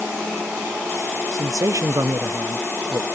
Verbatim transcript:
Sensations on the other hand were